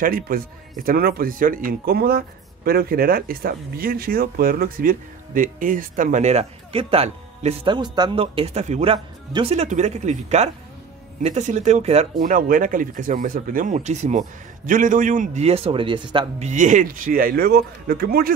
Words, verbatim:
y pues está en una posición incómoda, pero en general está bien chido poderlo exhibir de esta manera. ¿Qué tal? ¿Les está gustando esta figura? Yo si la tuviera que calificar, neta sí le tengo que dar una buena calificación, me sorprendió muchísimo. Yo le doy un diez sobre diez, está bien chida. Y luego lo que muchos